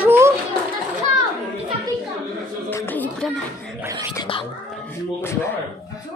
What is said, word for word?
Budeme. Vidíte to?